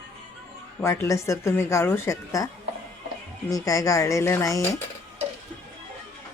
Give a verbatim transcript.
वाटलंच तर तुम्ही गाळू शकता, मी काय गाळलेलं नाही आहे.